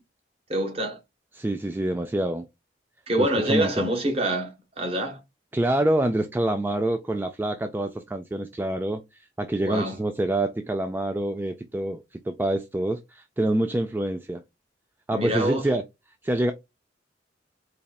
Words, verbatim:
¿Te gusta? Sí, sí, sí, demasiado. Qué Lo bueno, escucho un llega esa montón. música allá. Claro, Andrés Calamaro con La Flaca, todas estas canciones, claro. Aquí llega Wow. muchísimo Cerati, Calamaro, eh, Fito, Fito Páez, todos. Tenemos mucha influencia. Ah, pues Mira sí, sí, sí, vos. ha, sí ha llegado.